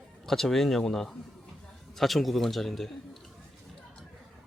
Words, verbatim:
가차 왜 했냐고 나 사천구백 원짜리인데